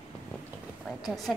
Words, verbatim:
Wait a second.